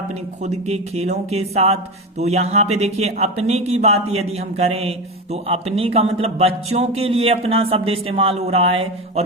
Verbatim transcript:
अपने खुद के खेलों के साथ। तो यहाँ पे देखिए अपने की बात यदि हम करें तो अपने का मतलब बच्चों के लिए अपना शब्द इस्तेमाल हो रहा है और